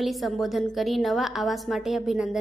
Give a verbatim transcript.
સંબોધન કરી નવા આવાસ માટે અભિનંદન